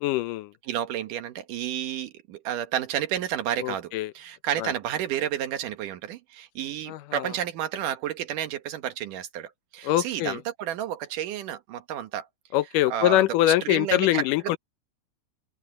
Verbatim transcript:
హ్మ్. హ్మ్. ఈ లోపల ఏంటి అనంటే ఈ ఆహ్, తను చనిపోయింది తన భార్య కాదు. ఓకే. కానీ తన మరి భార్య వేరే విధంగా చనిపోయి ఉంటది. ఈ ఆహా! ప్రపంచానికి మాత్రం నా కొడుకు ఇతనే అని చెప్పేసని పరిచయం చేస్తాడు. See okay. ఇదంతా కూడాను ఒక చైన్ మొత్తం అంతా. ఓకే. ఆహ్, ఒక్కదానికి, ఇదొక ఒకదానికి స్ట్రీమ్ లైన్‌ని ఇంటర్‌లింక్ లింక్ కరెక్ట్‌గా